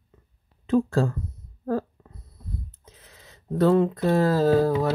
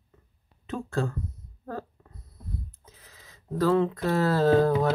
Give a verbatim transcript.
tout cas. Donc, euh, voilà.